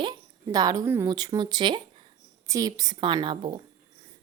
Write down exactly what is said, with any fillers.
দারুণ মুচমুচে চিপস বানাবো।